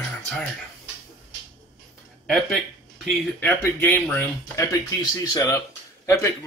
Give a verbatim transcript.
I'm tired. Epic P Epic Game Room, Epic P C setup, Epic